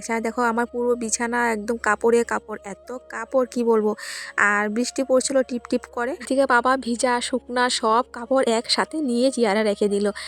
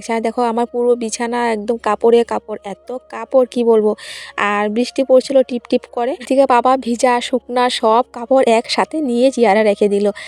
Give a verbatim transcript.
আর দেখো আমার পুরো বিছানা একদম কাপড়ে কাপড়, এত কাপড় কি বলবো। আর বৃষ্টি পড়ছিল টিপ টিপ করে, এদিকে বাবা ভিজা শুকনা সব কাপড় একসাথে নিয়ে চেয়ারে রেখে দিল।